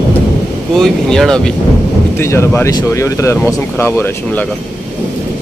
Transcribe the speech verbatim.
कोई भी नहीं आना अभी, इतनी ज़्यादा बारिश हो रही है और इतना ज़्यादा मौसम ख़राब हो रहा है शिमला का।